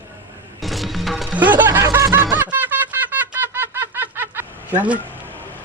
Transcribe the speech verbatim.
क्या मैं